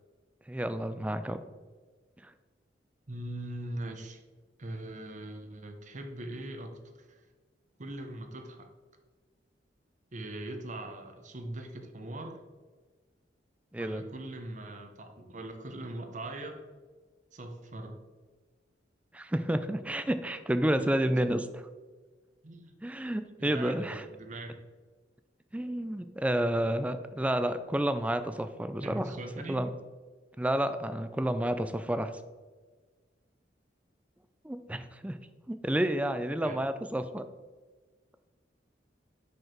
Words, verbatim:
يلا معاك اهو. مم، ماشي. أه... تحب إيه أكتر؟ كل ما تضحك ي- يطلع صوت ضحكة حمار، ايه ولا ده؟ كل ما تع... ولا كل ما تعيط صفر؟ ترجمة الأسئلة دي منين يا اسطى؟ ايه ده؟ يعني دماغ. آه لا لا، كل ما عيط اصفر تحب بصراحة. سؤال كل تاني؟ ما... لا لا، انا كل ما عيط اصفر احسن. ليه يعني؟ ليه لما عيط اصفر؟